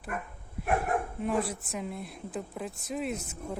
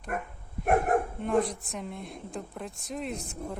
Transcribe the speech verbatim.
Ножицями допрацюю, скоро